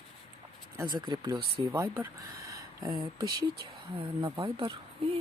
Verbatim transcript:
Закріплю свій вайбер. Пишіть на вайбер і